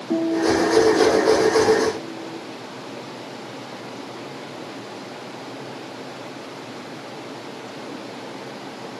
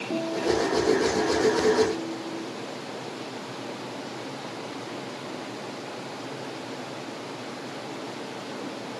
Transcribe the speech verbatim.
(no speech)